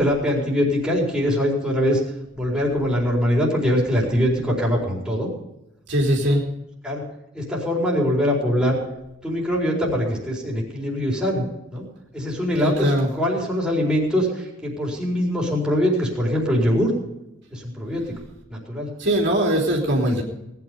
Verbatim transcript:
terapia antibiótica y quieres otra vez volver como a la normalidad, porque ya ves que el antibiótico acaba con todo. Sí, sí, sí. Buscar esta forma de volver a poblar tu microbiota para que estés en equilibrio y sano, ¿no? Ese es uno. Y la otra es cuáles son los alimentos que por sí mismos son probióticos. Por ejemplo, el yogur es un probiótico natural. Sí, ¿no? Ese es como el